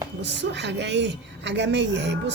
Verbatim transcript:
بصوا حاجه ايه، حاجه مية اهي.